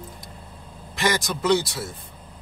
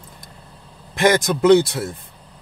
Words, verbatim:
paired to Bluetooth.